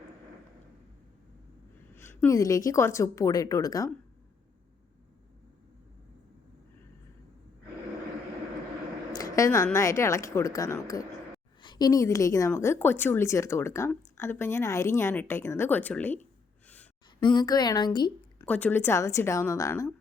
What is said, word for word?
ഇനി ഇതിലേക്ക് കുറച്ച് ഉപ്പ് കൂടെ ഇട്ട് കൊടുക്കാം. അത് നന്നായിട്ട് ഇളക്കി കൊടുക്കാം നമുക്ക്. ഇനി ഇതിലേക്ക് നമുക്ക് കൊച്ചുള്ളി ചേർത്ത് കൊടുക്കാം. അതിപ്പോൾ ഞാൻ അരിഞ്ഞാണ് ഇട്ടേക്കുന്നത് കൊച്ചുള്ളി. നിങ്ങൾക്ക് വേണമെങ്കിൽ കൊച്ചുള്ളി ചതച്ചിടാവുന്നതാണ്.